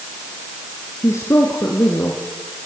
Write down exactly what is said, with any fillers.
He spoke but little.